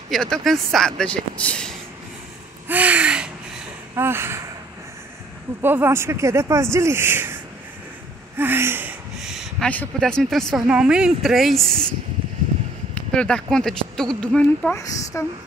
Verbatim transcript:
E eu tô cansada, gente. Ah, o povo acha que aqui é depósito de lixo. Ai, acho que eu pudesse me transformar uma em três pra eu dar conta de tudo, mas não posso, então